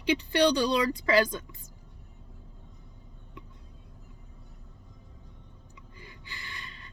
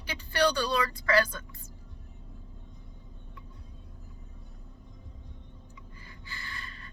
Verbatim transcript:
I could feel the Lord's presence.